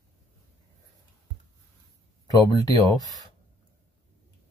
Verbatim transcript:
probability of